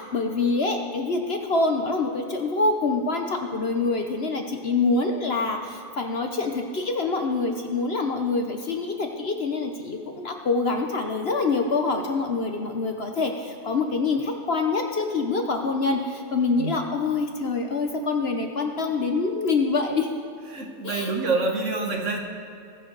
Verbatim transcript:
Bởi vì ấy, cái việc kết hôn nó là một cái chuyện vô cùng quan trọng của đời người, thế nên là chị ý muốn là phải nói chuyện thật kỹ với mọi người, chị muốn là mọi người phải suy nghĩ thật kỹ, thế nên là chị ý cũng đã cố gắng trả lời rất là nhiều câu hỏi cho mọi người để mọi người có thể có một cái nhìn khách quan nhất trước khi bước vào hôn nhân. Và mình nghĩ là ôi trời ơi, sao con người này quan tâm đến mình vậy? Đây đúng kiểu là video dành cho